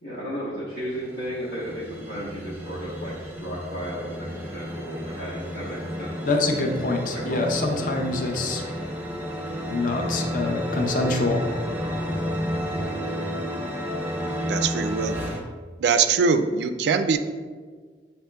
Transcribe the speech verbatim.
Yeah, I don't know if it's a choosing thing. I think I think sometimes you just sort of, like, rock bottom and then, you know, you have have that sense That's a good point. Yeah, sometimes it's not uh, consensual. That's free will. That's true. You can be